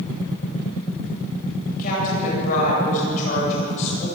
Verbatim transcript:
Captain McBride was in charge of the school.